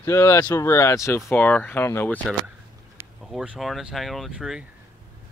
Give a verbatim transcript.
So that's where we're at so far. I don't know what's that, a, a horse harness hanging on the tree?